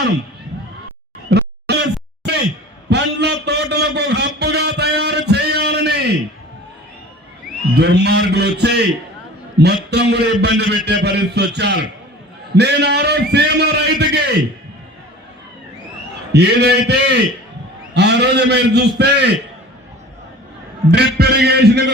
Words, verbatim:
పండ్ల తోటలకు హబ్బుగా తయారు చేయాలని దుర్మార్గులు వచ్చి మొత్తం కూడా ఇబ్బంది పెట్టే పరిస్థితి వచ్చారు. నేను ఆ రోజు సీమ రైతుకి ఏదైతే ఆ రోజు మీరు చూస్తే డ్రిప్ ఇరిగేషన్